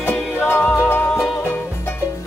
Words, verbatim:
(no speech)